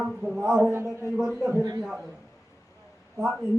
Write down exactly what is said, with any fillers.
ਬਿਮਾਰ ਹੋ ਜਾਂਦਾ ਕਈ ਵਾਰੀ ਤਾਂ ਫਿਰ ਵੀ ਹਾਲ ਤਾਂ